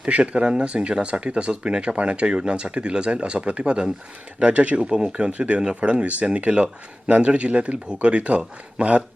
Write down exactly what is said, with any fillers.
ते शेतकऱ्यांना सिंचनासाठी तसंच पिण्याच्या पाण्याच्या योजनांसाठी दिलं जाईल असं प्रतिपादन राज्याचे उपमुख्यमंत्री देवेंद्र फडणवीस यांनी केलं. नांदेड जिल्ह्यातील भोकर इथं महात्मा